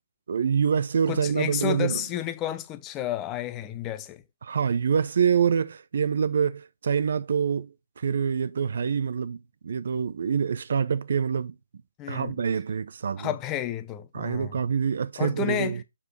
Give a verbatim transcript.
USA और कुछ China तो एक सौ दस मतलब, यूनिकॉर्न्स कुछ अ, आए हैं इंडिया से। हाँ यूएसए और ये मतलब चाइना तो फिर ये तो है ही मतलब, ये तो इन स्टार्टअप के मतलब हम्म। हब है ये तो एक साथ में। हब है ये तो, हाँ ये तो हाँ। काफी अच्छे और तूने तरीके से।